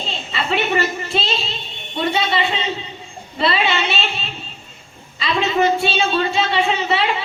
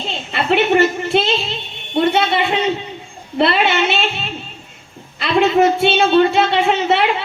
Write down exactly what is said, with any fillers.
આપણી પૃથ્વી ગુરુત્વાકર્ષણ બળ અને આપણી પૃથ્વીનું ગુરુત્વાકર્ષણ બળ